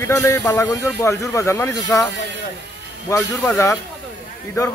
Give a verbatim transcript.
এটা হলো বালাগঞ্জের বোয়ালজুর বাজার, নানি চাচা বোয়ালজুর বাজার ঈদের